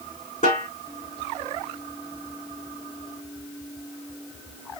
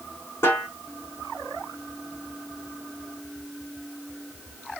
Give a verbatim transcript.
(no speech)